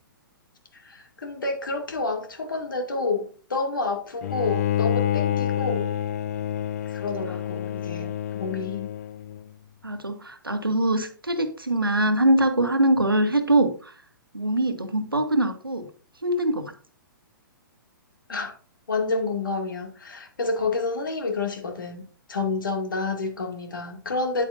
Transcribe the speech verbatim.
근데 그렇게 왕 쳐봤는데도 너무 아프고 너무 땡기고 그러더라고 이게 몸이. 맞아. 나도 스트레칭만 한다고 하는 걸 해도 몸이 너무 뻐근하고 힘든 것 같아. 완전 공감이야. 그래서 거기서 선생님이 그러시거든. 점점 나아질 겁니다. 그런데